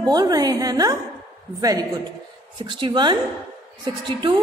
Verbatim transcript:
बोल रहे हैं ना? Very good. Sixty one, sixty two,